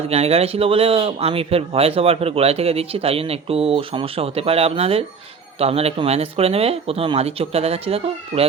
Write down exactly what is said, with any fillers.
গাড়ি গাড়ি ছিল বলে আমি ফের ভয়েস ওভার ফের গোড়ায় থেকে দিচ্ছি, তাই জন্য একটু সমস্যা হতে পারে আপনাদের, তো আপনারা একটু ম্যানেজ করে নেবে। প্রথমে মাদির চোখটা দেখাচ্ছি, দেখো পুরো